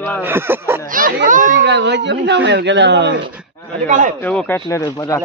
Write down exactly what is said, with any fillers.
एगो काट ले रे बड़ा